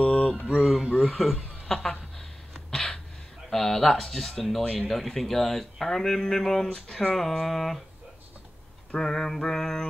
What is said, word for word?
Broom, broom. uh, that's just annoying, don't you think, guys? I'm in my mum's car. Broom, broom.